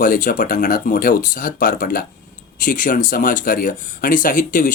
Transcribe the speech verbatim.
कॉलेजच्या पटांगणात मोठ्या उत्साहात पार पडला. शिक्षण, समाजकार्य आणि साहित्य